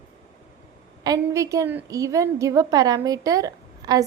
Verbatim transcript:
And we can even give a parameter as